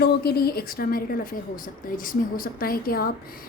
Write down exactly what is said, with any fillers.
लोगों के लिए एक्स्ट्रा मैरिटल अफेयर हो सकता है, जिसमें हो सकता है कि आप